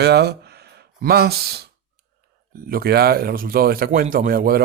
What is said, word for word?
edad, más lo que da el resultado de esta cuenta, omega al cuadrado